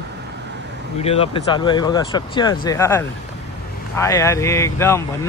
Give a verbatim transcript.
Videos आपले चालू आहे बघा. स्ट्रक्चर्स यार काय यार हे एकदम